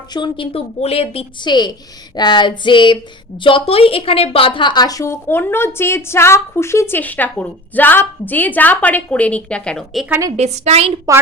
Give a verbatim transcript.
Fortune কিন্তু বলে দিচ্ছে যে যতই এখানে বাধা আসুক, অন্য যে যা খুশি চেষ্টা করুক, যা যে যা পারে করে নিক না কেন, এখানে ডেস্টাইন্ড